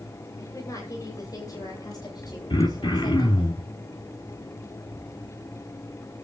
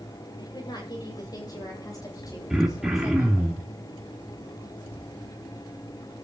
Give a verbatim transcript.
would not give you the things you are accustomed to, so I said nothing.